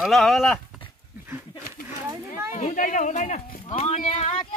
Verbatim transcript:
होला होला हुँदैन हुँदैन